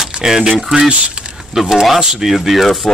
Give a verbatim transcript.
and increase the velocity of the airflow